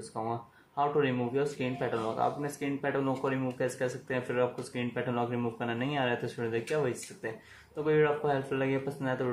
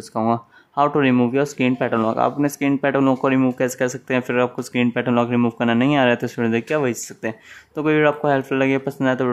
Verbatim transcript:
सिखाऊंगा how to remove your screen pattern lock. आप अपने स्क्रीन पैटर्न लॉक को रिमूव कैसे कर सकते हैं। फिर आपको स्क्रीन पैटर्न लॉक रिमूव करना नहीं आ रहा है तो इस वीडियो देख के वही सीख सकते हैं। तो कोई वीडियो आपको हेल्पफुल लगे, पसंद आए तो